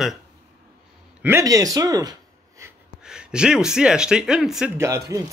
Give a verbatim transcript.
Mais bien sûr, j'ai aussi acheté une petite gâterie, une